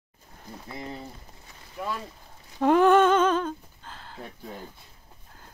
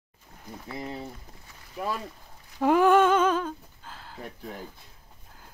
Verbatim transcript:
Mm-mm. Dan. Ah. Kettő egy.